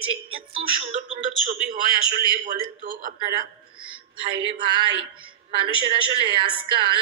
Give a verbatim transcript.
যে এত সুন্দর সুন্দর ছবি হয় আসলে বলেন তো আপনারা? ভাই রে ভাই, মানুষের আসলে আজকাল